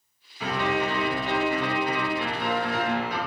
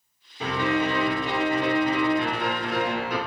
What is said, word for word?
(no speech)